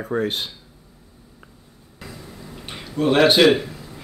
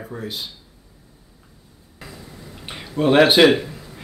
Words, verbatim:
race. Well, that's it.